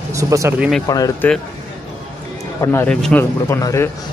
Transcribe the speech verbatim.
Super star remake படம் எடுத்து பண்ணார், விஷ்ணுவர்தன் கூட பண்ணார்.